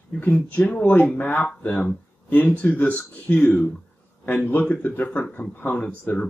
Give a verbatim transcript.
You can generally map them into this cube and look at the different components that are